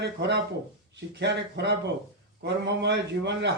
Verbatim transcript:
ଖରାପ ଶିକ୍ଷାରେ ଖରାପ କର୍ମମୟ ଜୀବନରେ